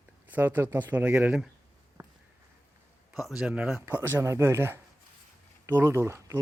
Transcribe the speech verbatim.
Salatalıktan sonra gelelim patlıcanlara. Patlıcanlar böyle dolu dolu. dolu.